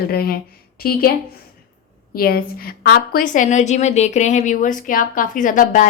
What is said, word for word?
चल रहे हैं, ठीक है। Yes yes. आपको इस एनर्जी में देख रहे हैं व्यूअर्स कि आप काफ़ी ज़्यादा